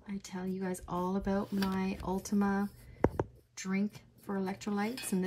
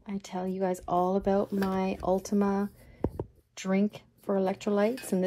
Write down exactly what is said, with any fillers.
I tell you guys all about my Ultima drink for electrolytes, and